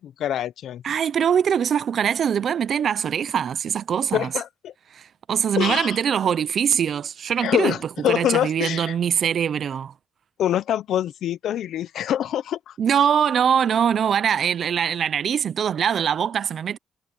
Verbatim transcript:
cucarachas. Ay, pero vos viste lo que son las cucarachas, se te pueden meter en las orejas y esas cosas. O sea, se me van a meter en los orificios. Yo no quiero después cucarachas Unos, viviendo en mi cerebro. unos tamponcitos y listo. No, no, no, no, van a, en, la, en la nariz, en todos lados, en la boca se me meten.